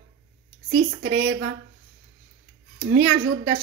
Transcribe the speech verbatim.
se inscreva, me ajude a